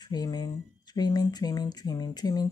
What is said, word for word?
trimming, trimming, trimming, trimming, trimming,